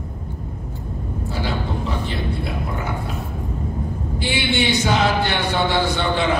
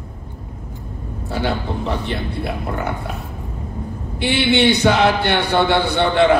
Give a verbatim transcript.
karena pembagian tidak merata. Ini saatnya saudara-saudara